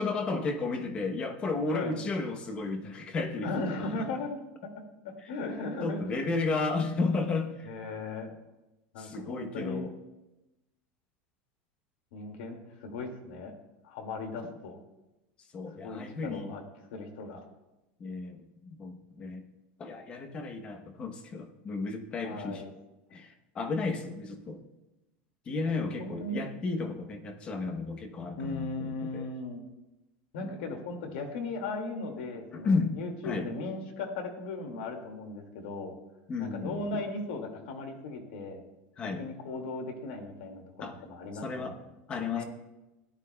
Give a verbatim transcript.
の方も結構見てて、いや、これ俺、うちよりもすごいみたいな書いてる。ちょっとレベルがすごいけど。人間ってすごいっすね。ハマり出すと。そう、いや、ああいうふうに発揮する人が。ねえ、もうね、いや、やれたらいいなと思うんですけど、もう絶対無理。危ないですよね、ちょっと。ディーアイワイ も結構、やっていいところとね、やっちゃダメなのも結構あるかなと思って。なんかけど、本当逆にああいうので、YouTube で民主化された部分もあると思うんですけど、はい、なんか脳内理想が高まりすぎて、逆に行動できないみたいなところとかもありますね。それはあります。